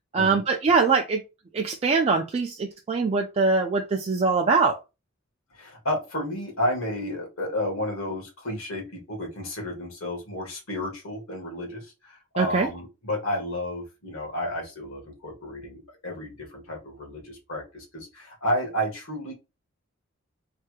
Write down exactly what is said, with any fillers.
Um, Mhm. but yeah, like, e expand on please explain what the what this is all about. Uh, for me, I'm a, uh, uh, one of those cliche people that consider themselves more spiritual than religious. Okay. Um, but I love, you know, I, I still love incorporating every different type of religious practice because I, I truly